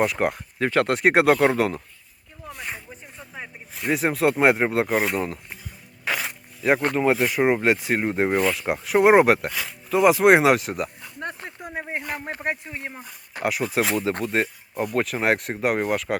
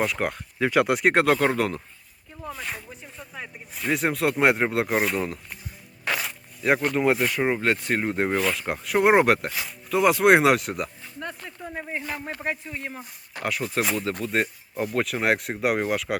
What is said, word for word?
Пашках. Дівчата, скільки до кордону? Кілометр, вісімсот метрів. вісімсот метрів до кордону. Як ви думаєте, що роблять ці люди в Івашках? Що ви робите? Хто вас вигнав сюди? Нас ніхто не вигнав, ми працюємо. А що це буде? Буде обочина, як завжди, в Івашках